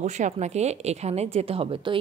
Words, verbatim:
অবশ্যই আপনাকে এখানে যেতে হবে। তো